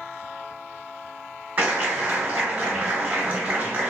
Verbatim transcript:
(no speech)